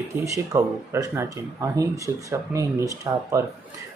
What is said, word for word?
થી શીખવવું? પ્રશ્નચિહ્ન અહીં શિક્ષકની નિષ્ઠા પર